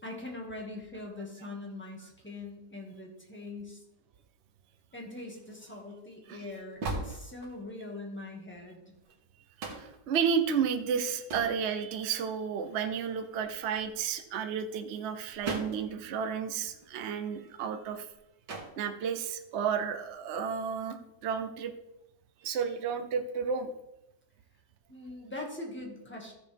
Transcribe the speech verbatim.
I can already feel the sun on my skin and the taste and taste the salty air. It's so real in my head. We need to make this a reality. So, when you look at fights, are you thinking of flying into Florence and out of Naples, or uh, round trip? Sorry, round trip to Rome. Hmm, that's a good question.